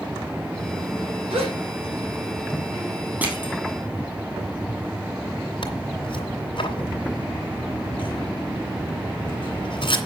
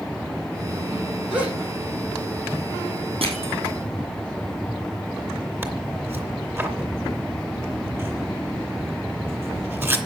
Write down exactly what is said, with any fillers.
(no speech)